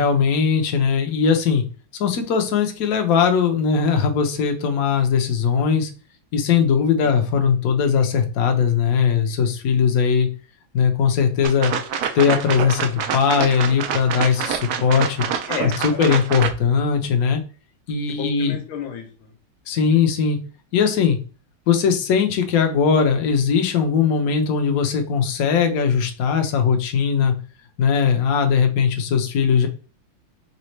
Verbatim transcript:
Realmente, né, e assim, são situações que levaram, né, a você tomar as decisões e sem dúvida foram todas acertadas, né, seus filhos aí, né, com certeza ter a presença do pai ali para dar esse suporte é É, super importante, né, que bom que você e mencionou isso, né. sim, sim. E assim, você sente que agora existe algum momento onde você consegue ajustar essa rotina, né, ah, de repente os seus filhos